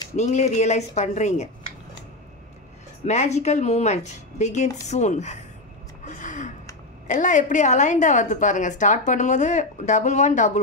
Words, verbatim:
நீங்களே ரியலைஸ் பண்ணுறீங்க. Magical moment begin சூன். எல்லாம் எப்படி அலைண்டாக வந்து பாருங்கள். ஸ்டார்ட் பண்ணும்போது டபுள் ஒன் டபுள்